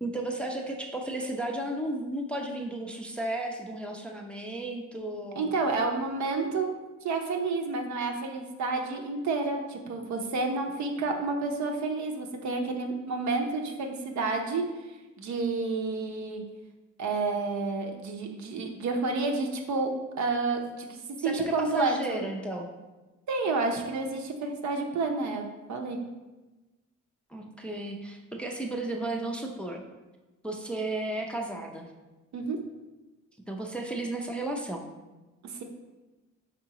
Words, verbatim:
Então você acha que tipo, a felicidade ela não, não pode vir de um sucesso, de um relacionamento? Então, é o momento que é feliz, mas não é a felicidade inteira. Tipo, você não fica uma pessoa feliz, você tem aquele momento de felicidade, de, é, de, de, de euforia, de tipo, ah, de que se Você acha sente que é passageiro, completo. então? Sim, eu acho que não existe felicidade plena, é o que eu falei. Ok. Porque assim, por exemplo, aí, vamos supor, você é casada. Uhum. Então você é feliz nessa relação. Sim.